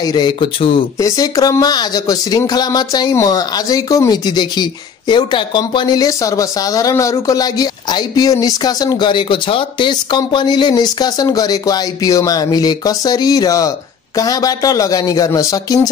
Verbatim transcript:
आइरहेको छु। यसै क्रममा आजको श्रृंखलामा चाहिँ म आजैको मितिदेखि एउटा कम्पनीले सर्वसाधारणहरूको लागि आइपिओ निष्कासन गरेको छ, त्यस कम्पनीले निष्कासन गरेको आइपिओमा हामीले कसरी र कहाँबाट लगानी गर्न सकिन्छ